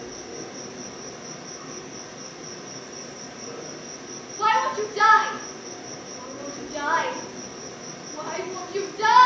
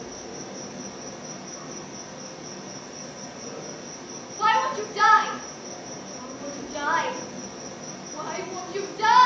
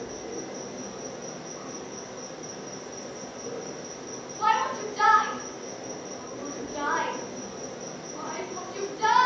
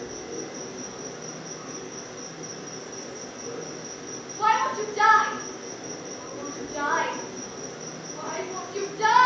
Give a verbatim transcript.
Why won't you die? Why won't you die? Why won't you die?